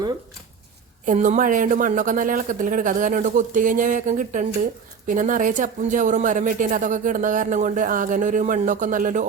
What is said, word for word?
എന്നും മഴയുണ്ട്, മണ്ണൊക്കെ നല്ല ഇളക്കത്തിൽ കിടക്കുക. അത് കാരണം കൊണ്ട് കൊത്തി കഴിഞ്ഞാൽ വേഗം കിട്ടുന്നുണ്ട്. പിന്നെ നിറയെ ചപ്പും ചവറും മരം വെട്ടിയതിൻ്റെ അതൊക്കെ കിടന്ന കാരണം കൊണ്ട് ആകെ ഒരു മണ്ണൊക്കെ നല്ലൊരു